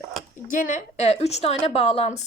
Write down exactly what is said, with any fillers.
Gene üç e, tane bağlantısı